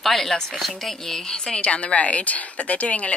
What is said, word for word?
Violet loves fishing, don't you? It's only down the road, but they're doing a little